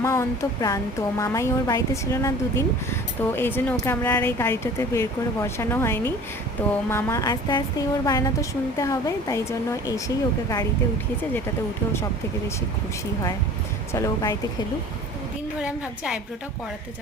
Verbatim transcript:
মা অন্তপ্রান্ত, মামাই ওর বাড়িতে ছিল না দুদিন, তো এই জন্য ওকে আমরা আর এই গাড়িটাতে বের করে বসানো হয়নি। তো মামা আস্তে আস্তেই ওর বায়না তো শুনতে হবে, তাই জন্য এসেই ওকে গাড়িতে উঠিয়েছে, যেটাতে উঠেও সব থেকে বেশি খুশি হয়। চলো ও গাড়িতে খেলুক। দুদিন ধরে আমি ভাবছি আইব্রোটা করাতে